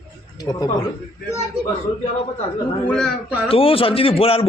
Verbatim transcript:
તું શાંતિથી ભોળ